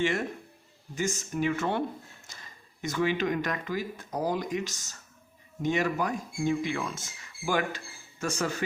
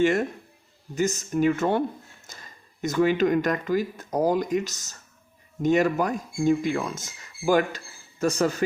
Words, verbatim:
Here this neutron is going to interact with all its nearby nucleons, but the surface